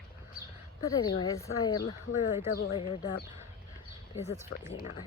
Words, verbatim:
But anyways, I am literally double layered up because it's freezing out.